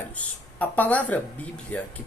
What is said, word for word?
A palavra Bíblia, que